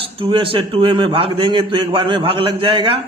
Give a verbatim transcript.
To ए से to ए में भाग देंगे तो एक बार में भाग लग जाएगा।